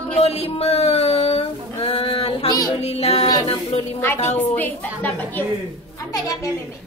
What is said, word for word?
enam puluh lima. Alhamdulillah enam puluh lima tahun. Dapat dia. Antar dia ke bebek.